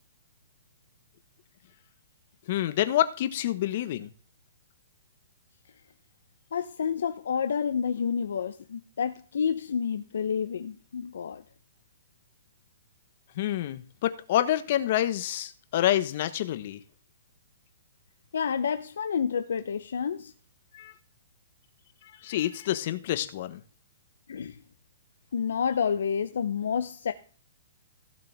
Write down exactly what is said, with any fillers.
Hmm, then what keeps you believing? A sense of order in the universe that keeps me believing in God. Hmm, but order can rise arise naturally. Yeah, that's one interpretations. See, it's the simplest one. Not always the most